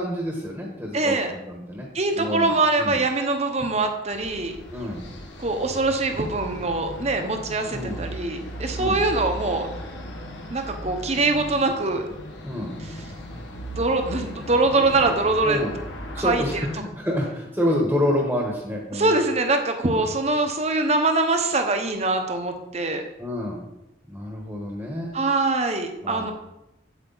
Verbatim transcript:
感じですよね、手ええ。塚治虫さんってね。いいところもあれば、うん。闇の部分もあったり、うん。こう恐ろしい部分をね、持ち合わせてたうん。り、で、そういううん。のをもう、なんかこう綺麗事なくうん。ドロドロドロならドロドロでうん。それこそ書いてるとそれこそドロロもあるしね。うん。そうですね、なんかこう、うん。その、そういう生々しさがいいなと思って。うん、なるほどね。はい。あのはい。